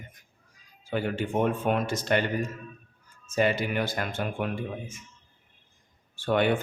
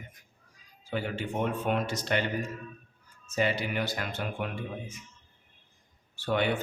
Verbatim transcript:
So the default font style will set in your Samsung phone device. So I hope